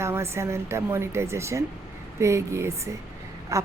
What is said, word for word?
আমার চ্যানেলটা মনিটাইজেশন পেয়ে গিয়েছে।